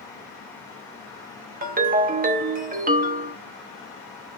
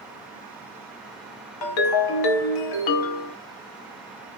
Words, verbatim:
(no speech)